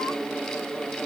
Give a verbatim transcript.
(no speech)